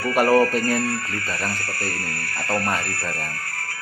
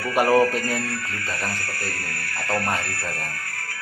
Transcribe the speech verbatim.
Aku kalau pengen beli barang seperti ini atau mari barang,